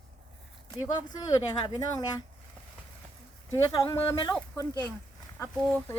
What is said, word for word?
ดีก็ซื้อเนี่ยค่ะพี่น้องเนี่ยถือสองมือไหมลูกคนเก่งอาปู